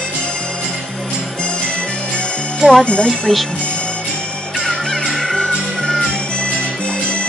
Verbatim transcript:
Pô, tem dois peixes.